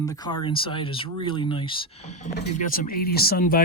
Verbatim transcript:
The car inside is really nice. You've got some eighties sun